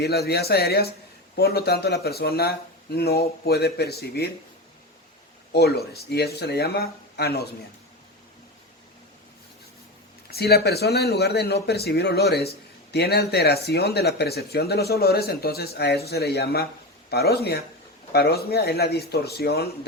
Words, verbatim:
las vías aéreas, por lo tanto la persona no puede percibir olores y eso se le llama anosmia. Si la persona, en lugar de no percibir olores, tiene alteración de la percepción de los olores, entonces a eso se le llama parosmia. Parosmia es la distorsión